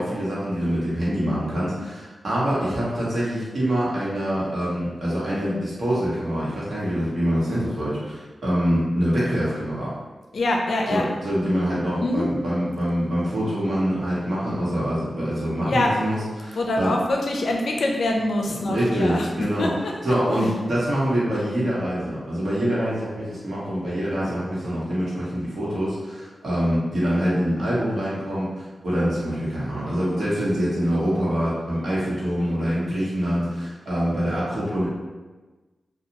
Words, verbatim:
viele Sachen, die du mit dem Handy machen kannst. Aber ich habe tatsächlich immer eine, ähm, also eine Disposal-Kamera. Ich weiß gar nicht, wie, das, wie man das nennt auf Deutsch. Ähm, eine Wegwerfkamera. Ja, ja, so, ja. So, die man halt auch mhm. beim, beim, beim, beim Foto man halt machen, also, also machen ja, muss. Wo dann ja. auch wirklich entwickelt werden muss. Noch Richtig, ja. genau. So, und das machen wir bei jeder Reise. Also bei jeder Reise habe ich das gemacht und bei jeder Reise habe ich dann auch dementsprechend die Fotos, ähm, die dann halt in ein Album reinkommen oder zum Beispiel, keine Ahnung, also selbst wenn sie jetzt in Europa war, beim Eiffelturm oder in Griechenland, äh, bei der Akropolis,